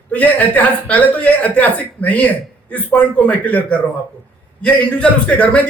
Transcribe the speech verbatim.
तो ये ऐतिहासिक, पहले तो ये ऐतिहासिक नहीं है, इस पॉइंट को मैं क्लियर कर रहा हूं आपको। ये इंडिविजुअल उसके घर में